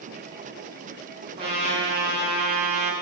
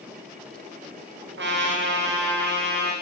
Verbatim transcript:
(no speech)